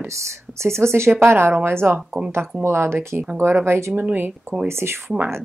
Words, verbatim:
Não sei se vocês repararam, mas ó, como tá acumulado aqui. Agora vai diminuir com esse esfumado.